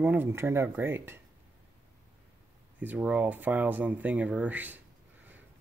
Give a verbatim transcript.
One of them turned out great. These were all files on Thingiverse.